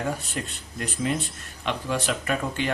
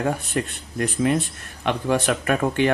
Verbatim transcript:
six, this means आपके पास subtract होकर